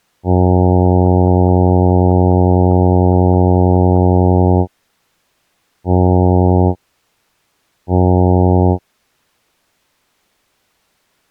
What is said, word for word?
(no speech)